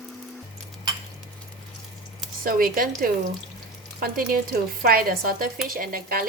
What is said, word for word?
So we're going to continue to fry the salted fish and the garlic